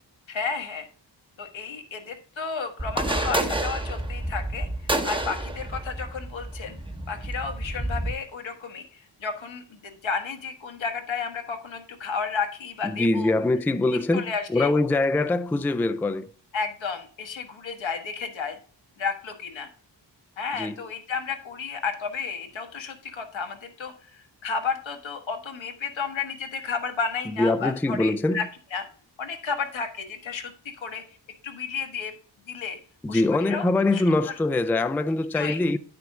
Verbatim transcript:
হ্যাঁ, হ্যাঁ। তো এই এদের তো ক্রমাগত আসা যাওয়া চলতেই থাকে। আর পাখিদের কথা যখন বলছেন, পাখিরাও ভীষণভাবে ঐরকমই। যখন দে জানে যে কোন জায়গাটায় আমরা কখনো একটু খাবার রাখি বা জি, দেবো, জি, আপনি ঠিক ঠিক বলেছেন। চলে আসে। ওরা ওই জায়গাটা খুঁজে বের করে। একদম। এসে ঘুরে যায়, দেখে যায়, রাখলো কিনা। হ্যাঁ, জি, তো এটা আমরা করি। আর তবে এটাও তো সত্যি কথা। আমাদের তো খাবার তো তো অত মেপে তো আমরা নিজেদের খাবার বানাই জি, না বা আপনি ঠিক ঘরে বলেছেন। রাখি না। অনেক খাবার থাকে যেটা সত্যি করে একটু বিলিয়ে দিয়ে দিলে জি, অনেক পশু-পাখিরাও খাবারই সু নষ্ট হয়ে যায়। আমরা কিন্তু নষ্ট হয়ে চাইলেই গিয়ে